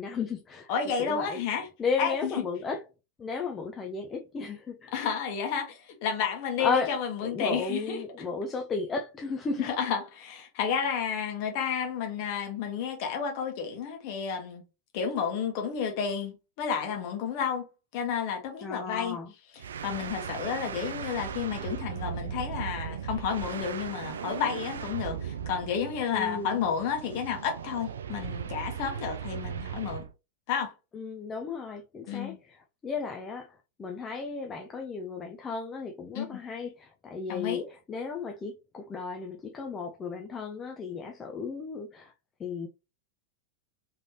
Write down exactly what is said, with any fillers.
năm. Ủa, vậy luôn á hả? Nếu Ê nếu mà mượn ít, nếu mà mượn thời gian ít nha. À, vậy hả? Làm bạn mình đi để Ơi, cho mình mượn tiền. mượn mượn số tiền ít. Ờ, thật ra là người ta mình, à, mình nghe kể qua câu chuyện á thì, ừm, kiểu, mượn cũng nhiều tiền, với lại là mượn cũng lâu, cho nên là tốt nhất là vay. Ờ. Mà mình thật sự á là, kiểu giống như là, khi mà trưởng thành rồi mình thấy là không hỏi mượn được nhưng mà hỏi vay á cũng được, còn, kiểu giống như là, hỏi Ừm. mượn á thì cái nào ít thôi, mình trả sớm được thì mình hỏi mượn, phải hông? Ừm, đúng rồi, chính xác. Ừm. Với lại á, mình thấy bạn có nhiều người bạn thân á thì cũng rất là Ừm. hay, tại Đồng ý. vì nếu mà chỉ cuộc đời này mà chỉ có một người bạn thân á thì giả sử thì